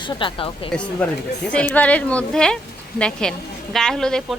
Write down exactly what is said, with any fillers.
একশো টাকা। ওকে, সিলভারের মধ্যে দেখেন গায়ে হলুদে